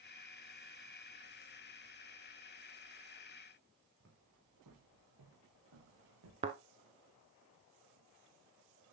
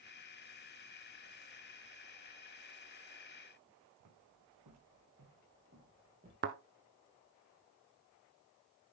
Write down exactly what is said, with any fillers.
(no speech)